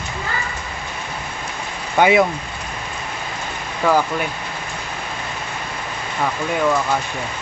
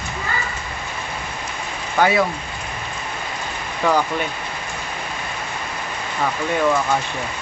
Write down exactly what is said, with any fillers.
Payong. Ito, akle. Akle o akasya.